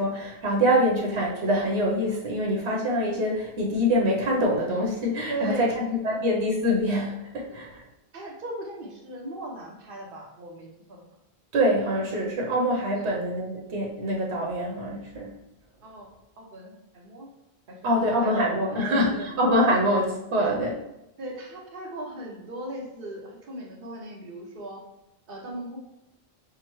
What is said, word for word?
然后第二遍去看觉得很有意思，因为你发现了一些你第一遍没看懂的东西，然后再对，看第三遍、第四遍。哎，这部电影是诺兰拍的吧？我没记错的话。对，好像是是奥默海对，本的那个电那个导演，好像是。奥奥本海默还是哦，对，奥本海默，奥本海默，我记错了，对。对，他拍过很多类似很出名的科幻电影，比如说呃《盗梦空》，